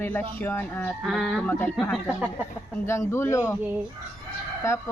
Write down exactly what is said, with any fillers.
relasyon at magtumagal pa hanggang hanggang dulo. Tapos